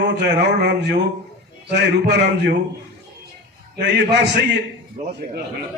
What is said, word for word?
चाहे रावण राम जी हो चाहे रूपा राम जी हो, तो ये बात सही है।